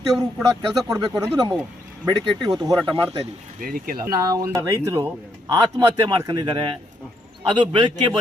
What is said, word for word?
ಪ್ರತಿಯೊಬ್ಬರು ಕೂಡ ಕೆಲಸ ಕೊಡಬೇಕು ಅನ್ನೋದು ನಮ್ಮ ಬೇಡಿಕೆ ಇಟ್ಟು ಇವತ್ತು ಹೋರಾಟ ಮಾಡ್ತಾ ಇದೀವಿ. ಬೇಡಿಕೆ ಇಲ್ಲ, ನಾವು ಒಂದು ರೈತರು ಆತ್ಮಹತ್ಯೆ ಮಾಡ್ಕೊಂಡಿದ್ದಾರೆ. ಅದು ಬೆಳಗ್ಗೆ